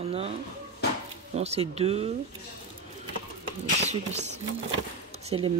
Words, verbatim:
On a, bon c'est deux, celui-ci, c'est les